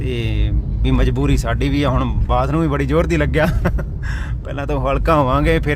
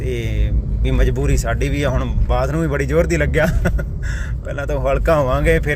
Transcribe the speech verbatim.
ਤੇ ਵੀ ਮਜਬੂਰੀ ਸਾਡੀ ਵੀ ਆ, ਹੁਣ ਬਾਤ ਨੂੰ ਵੀ ਬੜੀ ਜ਼ੋਰ ਦੀ ਲੱਗਿਆ। ਪਹਿਲਾਂ ਤਾਂ ਹਲਕਾ ਹੋਵਾਂਗੇ ਫਿਰ